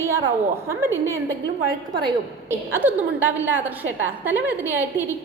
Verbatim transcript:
തയ്യാറാവോ? അമ്മ നിന്നെ എന്തെങ്കിലും വഴക്ക് പറയും? അതൊന്നും ഉണ്ടാവില്ല ആദർശേട്ടാ, തലവേദനയായിട്ട് ഇരിക്കും.